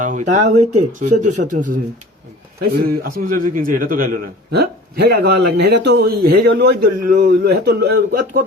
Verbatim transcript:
তা হইতে চোদ্দ শতাংশ আসম যে কিনছে এটা তো গাইলো না হ্যাঁ হেগা গাওয়ার লাগে না, এটা তো ওই হেগা লই দিল কত